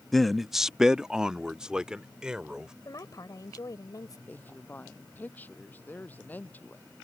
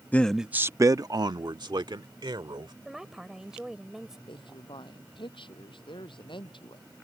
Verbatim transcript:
Then it sped onwards like an arrow. For my part, I enjoy it immensely. And by pictures, there's an end to it.